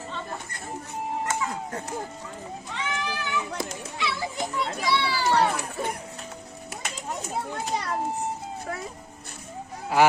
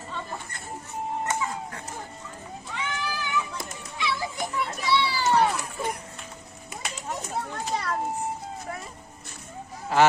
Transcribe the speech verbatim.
આ